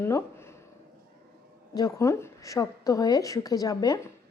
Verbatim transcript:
জন্য যখন শক্ত হয়ে শুকিয়ে যাবে